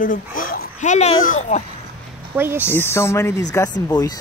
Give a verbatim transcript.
Hello. Wait, there's so many disgusting boys.